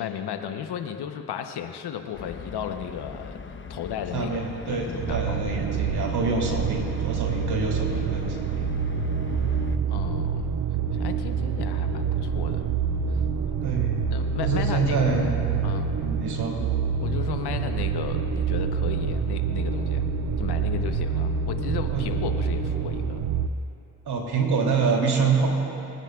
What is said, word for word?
明白明白，等于说你就是把显示的部分移到了那个头戴的那个，对，头戴的眼睛，然后用手柄，左手一个，右手一个手柄。哦，还听听起来还蛮不错的。对，那 Meta 那个，嗯，你说，我就说 Meta 那个，你觉得可以？那那个东西，就买那个就行了。我记得苹果不是也出过一个？哦，苹果那个 Vision Pro。